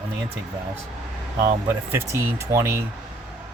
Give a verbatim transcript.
on the intake valves. Um, but at fifteen, twenty,